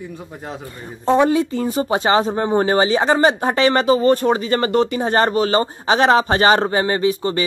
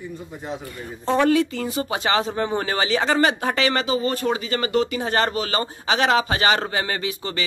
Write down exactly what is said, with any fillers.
तीन सौ पचास रुपए की, ओनली तीन सौ पचास रुपए में होने वाली है। अगर मैं हटे मैं तो वो छोड़ दीजिए, मैं दो तीन हजार बोल रहा हूँ, अगर आप हजार रुपए में भी इसको